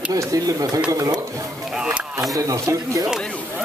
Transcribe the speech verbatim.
Nå er jeg stille med følgende lag. Veldig norsk styrke.